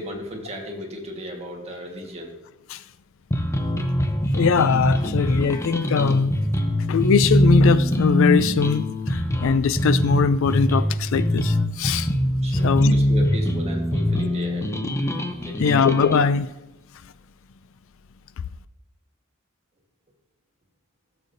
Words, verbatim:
Wonderful chatting with you today about the religion. Yeah, absolutely. I think um, we should meet up uh, very soon and discuss more important topics like this. Sure. So, Wishing you a peaceful and fulfilling day ahead. Thank you. yeah, bye bye.